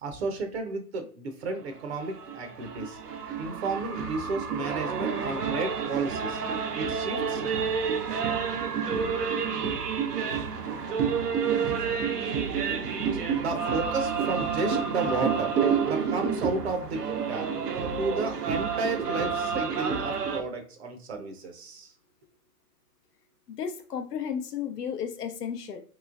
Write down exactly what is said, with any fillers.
associated with the different economic activities, informing resource management and trade policies. It shifts the focus from just the water that comes out of the tap to the entire life cycle of products and services. This comprehensive view is essential.